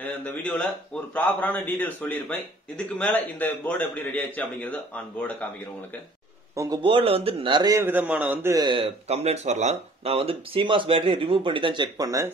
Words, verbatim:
இந்த வீடியோல ஒரு ப்ராப்பரான டீடைல்ஸ் சொல்லியிருப்பேன். இதுக்கு மேல இந்த போர்டு எப்படி ரெடி ஆச்சு அப்படிங்கறது ஆன் போர்டை காமிக்கிறேன் உங்களுக்கு. உங்க போர்டுல வந்து நிறைய விதமான வந்து கம்ப்ளைண்ட்ஸ் வரலாம். நான் வந்து சிமாஸ் பேட்டரி ரிமூவ் பண்ணி தான் செக் பண்ணேன்.